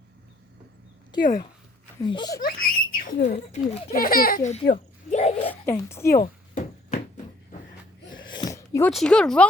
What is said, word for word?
뛰어요. 뛰어요, 뛰어, 뛰어, 뛰어, 뛰어, 뛰어. 네, 뛰어. 이거 지금 루앙